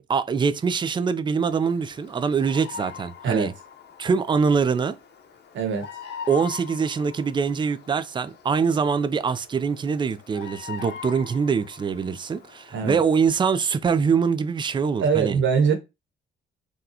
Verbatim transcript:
A- yetmiş yaşında bir bilim adamını düşün. Adam ölecek zaten. Hani Evet. tüm anılarını Evet. on sekiz yaşındaki bir gence yüklersen aynı zamanda bir askerinkini de yükleyebilirsin. Doktorunkini de yükleyebilirsin. Ve Evet. o insan superhuman gibi bir şey olur. Evet Hani bence.